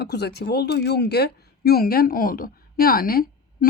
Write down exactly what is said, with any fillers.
akuzatif oldu. Junge, Jungen oldu. Yani